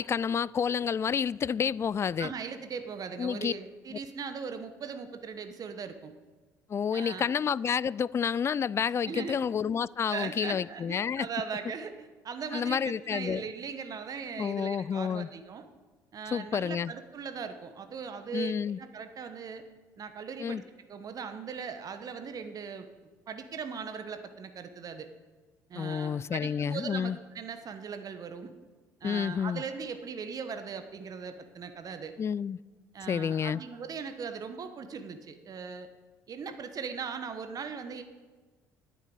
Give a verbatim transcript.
கண்ணமா, கோலங்கள் மாரி இழுத்துக்கிட்டே போகாது. ஆமா இழுத்துட்டே போகாதுங்க. ஒரு இன்னைக்கு சீரிஸ்னா அது ஒரு முப்பது, முப்பத்தி ரெண்டு எபிசோடு தான் இருக்கும். ஓ! ஆ. இன்னைக்கு கண்ணம்மா பேக்க தூக்குனாங்கன்னா, அந்த பேக்க வைக்கிறதுக்கு அவங்களுக்கு ஒரு மாசம் ஆகும் கீழ வைக்க. அதான் அதாங்க. அந்த அந்த மாதிரி மாரி பிரச்சனை இருக்காது. இதுல இல்லைங்கிறனால தான் இதுல எனக்கு ஓஹோ! ஆர்வம் அதிகம். ஆ நல்ல சூப்பருங்க. கருத்துள்ளதா இருக்கும். அது அது ம். எப்படின்னா கரெக்ட்டா வந்து நான் கல்லூரி ம். படிச்சுட்டு இருக்கும்போது, அந்துல அதுல வந்து ரெண்டு படிக்கிற மாணவர்கள பத்தின கருத்து தான் அது. ஆ ஓ! சரிங்க. படிக்கும்போது ம். நமக்கு என்னென்ன சஞ்சலங்கள் வரும். ஆ ம்ஹ்ம். அதுலேருந்து எப்படி வெளிய வரது அப்படிங்கிறத பத்தின கத அது. ம். ஆ சரிங்க. அப்படிங்கும்போது எனக்கு அது ரொம்ப புடிச்சிருந்துச்சு. அ என்ன பிரச்சனைன்னா, நான் ஒரு நாள் வந்து